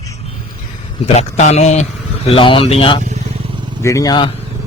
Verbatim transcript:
ਦਰਖਤਾਂ ਨੂੰ ਲਾਉਣ ਦੀਆਂ ਜਿਹੜੀਆਂ